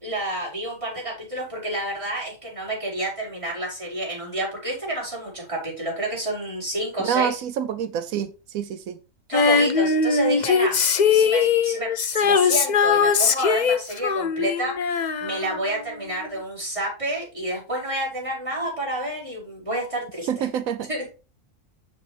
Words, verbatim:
La vi un par de capítulos porque la verdad es que no me quería terminar la serie en un día, porque viste que no son muchos capítulos, creo que son cinco o No, seis, sí, son poquitos, sí, sí, sí, sí. son poquitos. Entonces And dije, it nah, si me, si me, seems si me there is siento y no me pongo a ver la escape serie from me completa, me la voy a now. terminar de un zape y después no voy a tener nada para ver y voy a estar triste.